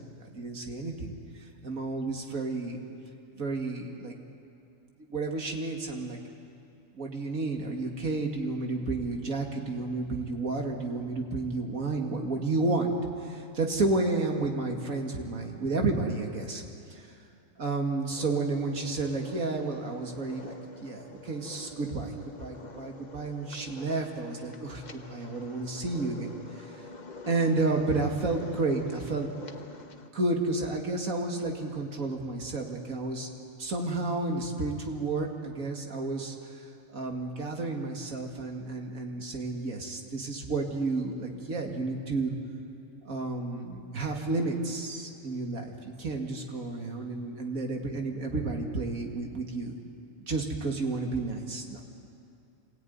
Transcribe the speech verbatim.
I didn't say anything. I'm always very, very, like, whatever she needs, I'm like, what do you need? Are you okay? Do you want me to bring you a jacket? Do you want me to bring you water? Do you want me to bring you wine? What, what do you want? That's the way I am with my friends, with my, with everybody, I guess. Um, so when, when she said, like, yeah, well, I was very, like, yeah, okay, goodbye, goodbye, goodbye, goodbye. And when she left, I was like, oh, goodbye, I don't want to see you again. And, uh, but I felt great. I felt good because I guess I was like in control of myself. Like I was somehow in the spiritual world, I guess I was um, gathering myself and, and, and saying, yes, this is what you, like, yeah, you need to um, have limits in your life. You can't just go around and, and let every, everybody play with, with you just because you want to be nice. No.